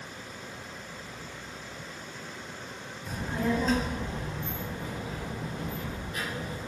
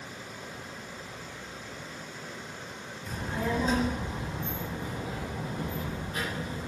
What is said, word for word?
Ayan na.